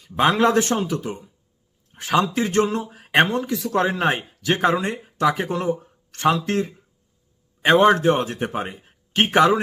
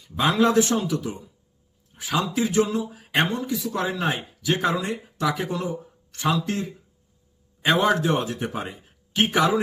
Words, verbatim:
বাংলাদেশে অন্তত শান্তির জন্য এমন কিছু করেন নাই যে কারণে তাকে কোনো শান্তির অ্যাওয়ার্ড দেওয়া যেতে পারে। কি কারণে